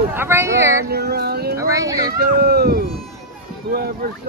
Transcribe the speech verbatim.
I'm right here. I'm right here. Whoever